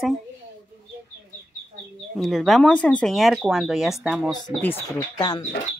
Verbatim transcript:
Y les vamos a enseñar cuando ya estamos disfrutando.